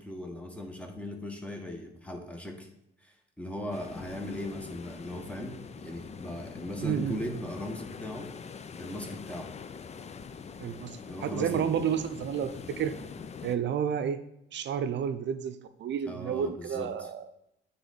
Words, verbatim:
له، ولا مثلا مش عارف مين اللي كل شويه يغيب حلقه شكل، اللي هو هيعمل ايه مثلا بقى، اللي هو فاهم يعني بقى مثلا تو ليت بقى الرمز بتاعه الماسك بتاعه، اللي هو حتى زي خلاص مروان بابلو مثلا زمان لو تفتكر، اللي هو بقى ايه الشعر اللي هو البريدز الطويل اه الملون كده، بالظبط.